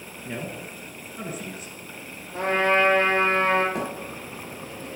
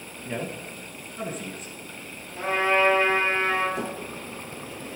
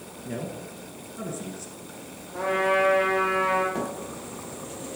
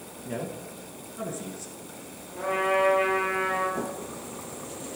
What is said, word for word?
No? How does he use it?